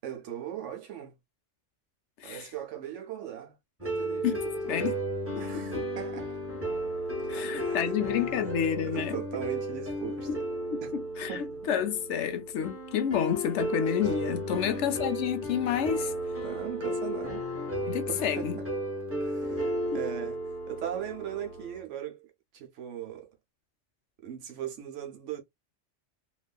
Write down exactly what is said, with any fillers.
Eu tô ótimo. Parece que eu acabei de acordar. Tanta energia que eu tô. Sério? Tá de brincadeira, né? Totalmente disposto. Tá certo. Que bom que você tá com energia. Tô meio cansadinha aqui, mas Não, não cansa não. vida que segue. É, eu tava lembrando aqui agora, tipo, se fosse nos anos do...